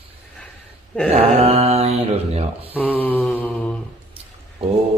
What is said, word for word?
Hai, terus ya. Hmm. Oh.